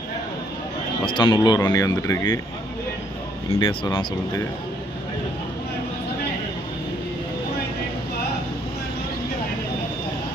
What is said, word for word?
Bus stand உள்ள ஒரு வண்டி வந்துட்டுருக்கு, இண்டேஸ்வரம் சொல்லிட்டு.